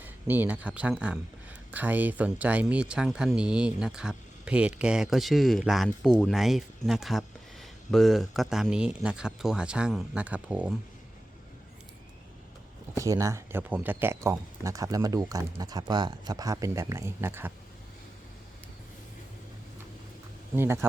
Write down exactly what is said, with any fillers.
นี่นะครับช่างอ่ำใครสนใจมีดช่างท่านนี้นะครับเพจแกก็ชื่อหลานปู่ไนฟ์นะครับเบอร์ก็ตามนี้นะครับโทรหาช่างนะครับผมโอเคนะเดี๋ยวผมจะแกะกล่องนะครับแล้วมาดูกันนะครับว่าสภาพเป็นแบบไหนนะครับนี่นะครับ